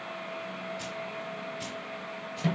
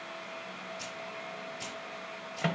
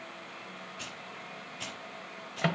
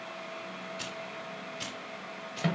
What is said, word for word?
(no speech)